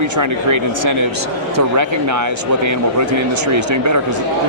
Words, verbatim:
We're trying to create incentives to recognize what the animal protein industry is doing better, because